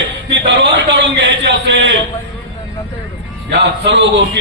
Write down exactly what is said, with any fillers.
ती तलवार काढून घ्यायची असेल, या सर्व गोष्टी